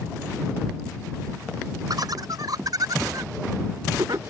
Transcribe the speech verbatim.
(no speech)